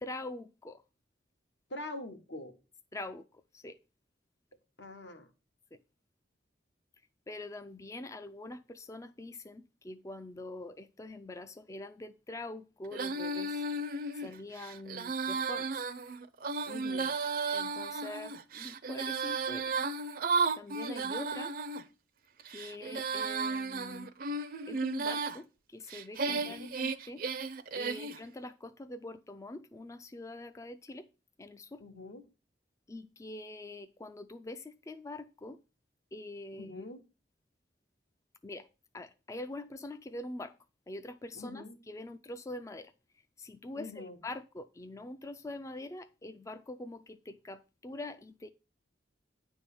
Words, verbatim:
Trauco. Trauco. Trauco, sí. Ah. Sí. Pero también algunas personas dicen que cuando estos embarazos eran de Trauco, los bebés salían deformes. Entonces, puede que sí, puede. También hay otra que eh, es un barco que se ve generalmente eh, frente a las costas de Puerto Montt, una ciudad de acá de Chile, en el sur, uh-huh. y que cuando tú ves este barco, eh, uh-huh. mira, a ver, hay algunas personas que ven un barco, hay otras personas uh-huh. que ven un trozo de madera. Si tú ves uh-huh. el barco y no un trozo de madera, el barco como que te captura y te